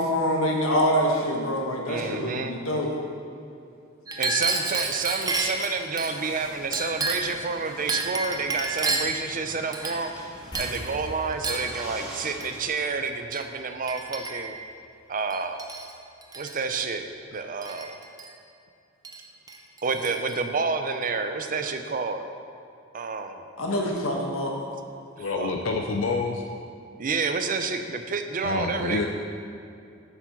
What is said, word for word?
phone, they all that shit, bro. Like that shit was dope. And some some some of them Jones be having a celebration for them if they score. They got celebration shit set up for them at the goal line, so they can like sit in the chair. They can jump in the motherfucking uh, what's that shit? The uh, with the with the balls in there. What's that shit called? Um, I know what you're talking about. What all the colorful balls? Yeah, what's that shit? The pit joint, whatever they.